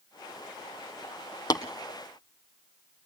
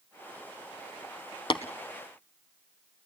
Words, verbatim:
(no speech)